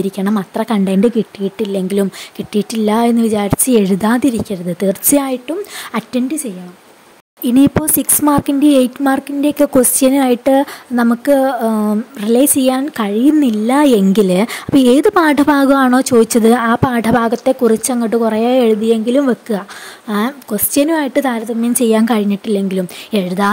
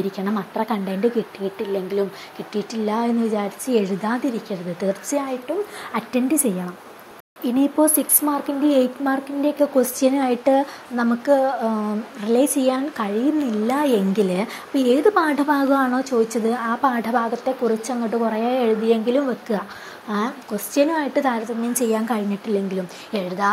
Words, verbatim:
ഇരിക്കണം. അത്ര കണ്ടൻറ്റ് കിട്ടിയിട്ടില്ലെങ്കിലും കിട്ടിയിട്ടില്ല എന്ന് വിചാരിച്ച് എഴുതാതിരിക്കരുത്. തീർച്ചയായിട്ടും അറ്റൻഡ് ചെയ്യണം. ഇനിയിപ്പോൾ സിക്സ് മാർക്കിൻ്റെ എയ്റ്റ് മാർക്കിൻ്റെയൊക്കെ ക്വസ്റ്റ്യനായിട്ട് നമുക്ക് റിലേ ചെയ്യാൻ കഴിയുന്നില്ല എങ്കിൽ അപ്പോൾ ഏത് പാഠഭാഗമാണോ ചോദിച്ചത് ആ പാഠഭാഗത്തെക്കുറിച്ച് അങ്ങോട്ട് കുറേ എഴുതിയെങ്കിലും വെക്കുക. ക്വസ്റ്റ്യനുമായിട്ട് താരതമ്യം ചെയ്യാൻ കഴിഞ്ഞിട്ടില്ലെങ്കിലും എഴുതാ